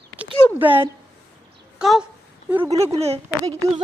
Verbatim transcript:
Gidiyorum ben. Kal. Yürü güle güle. Eve gidiyoruz.